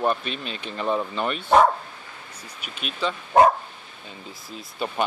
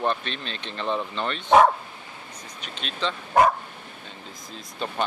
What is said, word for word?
Wafi making a lot of noise. This is Chiquita and this is Topan.